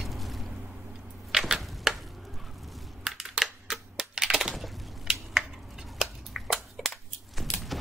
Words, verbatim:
(no speech)